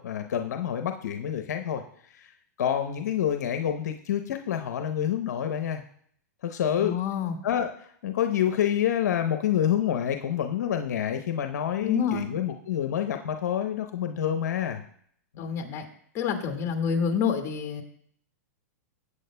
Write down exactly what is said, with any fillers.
và cần lắm họ mới bắt chuyện với người khác thôi. Còn những cái người ngại ngùng thì chưa chắc là họ là người hướng nội bạn à, thật sự. Ồ! Đó, có nhiều khi á là một cái người hướng ngoại cũng vẫn rất là ngại khi mà Đúng nói rồi. chuyện với một cái người mới gặp mà thôi, nó cũng bình thường mà. Công nhận đấy. Tức là, kiểu như là, người hướng nội thì